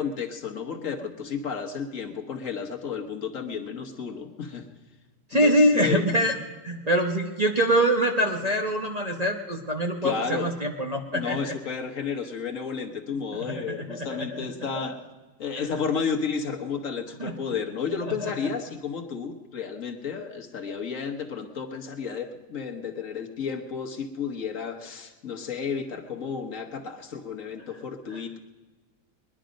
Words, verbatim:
contexto, ¿no? Porque de pronto si paras el tiempo congelas a todo el mundo también menos tú, ¿no? Sí, sí, pero si yo quiero ver un atardecer o un amanecer, pues también lo puedo claro. hacer más tiempo, ¿no? No, es súper generoso y benevolente tu modo de ver justamente esta, esta forma de utilizar como tal el superpoder, ¿no? Yo lo pensaría así como tú, realmente estaría bien, de pronto pensaría de, de detener el tiempo si pudiera, no sé, evitar como una catástrofe, un evento fortuito.